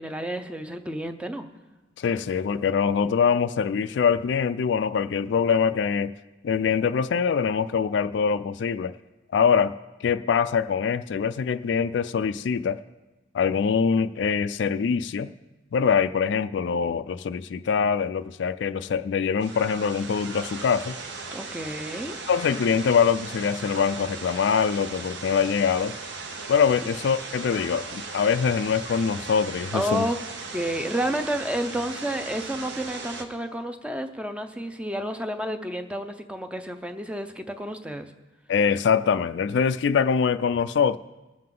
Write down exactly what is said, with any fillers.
del área de servicio al cliente, ¿no? Sí, sí, porque nosotros damos servicio al cliente y bueno, cualquier problema que el cliente presente tenemos que buscar todo lo posible. Ahora, ¿qué pasa con esto? Hay veces que el cliente solicita algún eh, servicio, ¿verdad? Y por ejemplo, lo, lo solicita de lo que sea que lo se- le lleven, por ejemplo, algún producto a su casa. Ok. Entonces el cliente va a lo que sería hacer el banco a reclamarlo, que por qué no le ha llegado. Pero ve, eso, ¿qué te digo? A veces no es con nosotros, y eso es un... Ok, realmente entonces eso no tiene tanto que ver con ustedes, pero aún así, si algo sale mal, el cliente aún así como que se ofende y se desquita con ustedes. Exactamente, él se desquita como es con nosotros.